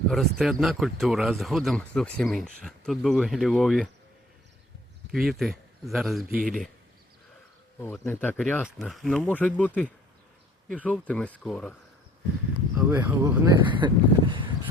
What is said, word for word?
Росте одна культура, а згодом зовсім інша. Тут були лілові квіти, зараз білі. От, не так рясно, але можуть бути і жовтими скоро. Але головне,